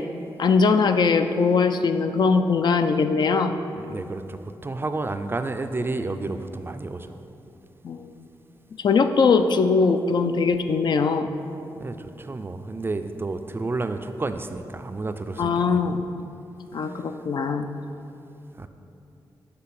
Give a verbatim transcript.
안전하게 보호할 수 있는 그런 공간이겠네요. 네, 그렇죠. 보통 학원 안 가는 애들이 여기로 보통 많이 오죠. 저녁도 주고 그럼 되게 좋네요. 네, 좋죠. 뭐 근데 또 들어오려면 조건이 있으니까 아무나 들어올 수 있어요. 아, 아 그렇구나.